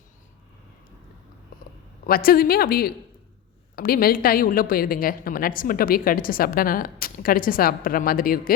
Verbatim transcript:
வச்சதுமே அப்படி அப்படியே மெல்ட் ஆகி உள்ளே போயிடுதுங்க. நம்ம நட்ஸ் மட்டும் அப்படியே கடித்து சாப்பிட்டா நான் கடித்து சாப்பிட்ற மாதிரி இருக்குது.